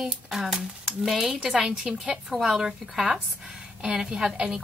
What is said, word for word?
um, May design team kit for Wild Orchid Crafts. And if you have any